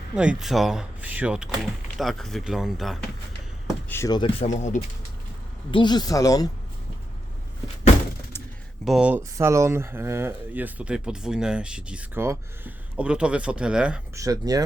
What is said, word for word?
No i co w środku? Tak wygląda środek samochodu. Duży salon, bo salon jest tutaj podwójne siedzisko, obrotowe fotele przednie,